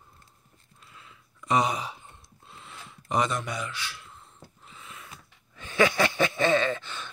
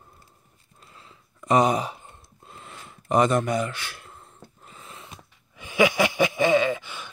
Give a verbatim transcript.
Ah, Adamer.